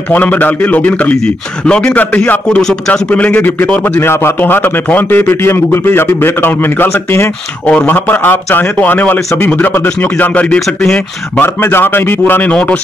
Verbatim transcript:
Phone number डाल के login कर लीजिए। लॉगिन करते ही आपको दो सौ पचास रुपए मिलेंगे गिफ्ट के तौर पर, जिन्हें आप हाथों हाथ अपने फोन पे, पेटीएम, गूगल पे या फिर बैंक अकाउंट में निकाल सकते हैं। और वहां पर आप चाहें तो आने वाले सभी मुद्रा प्रदर्शनियों की जानकारी देख सकते हैं। भारत में जहां कहीं भी पुराने नोट और